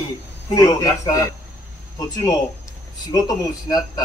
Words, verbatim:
船を出して土地も仕事も失った。